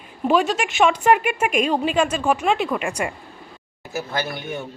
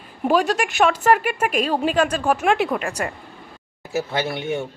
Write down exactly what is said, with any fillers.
বৈদ্যুতিক short circuit থেকেই অগ্নিকাণ্ডের ঘটনাটি ঘটেছে। ফায়ারিং নিয়ে